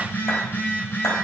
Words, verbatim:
(no speech)